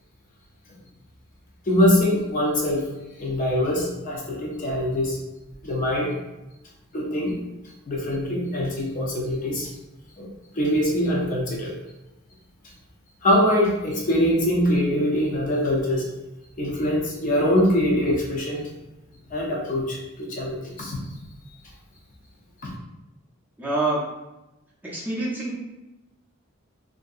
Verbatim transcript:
Immersing oneself in diverse aesthetic challenges the mind to think differently and see possibilities previously unconsidered. How might experiencing creativity in other cultures influence your own creative expression and approach to challenges? Uh, Experiencing